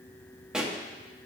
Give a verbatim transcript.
(no speech)